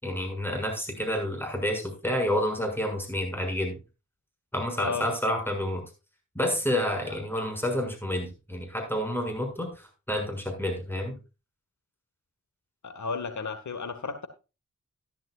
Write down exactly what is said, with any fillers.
يعني ن نفس كده الأحداث وبتاع يقعدوا مثلًا فيها موسمين عادي جدًا. هُم ساع ساعات آه. الصراحة كانوا بيموتوا، بس يعني هو المسلسل مش مُمِل، يعني حتى وهُم بيمطوا لأ أنت مش هتمل، فاهم؟ أ هاقول لك أنا في أنا اتفرّجت